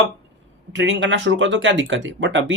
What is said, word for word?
Trading करना शुरू कर दो, क्या दिक्कत है। बट अभी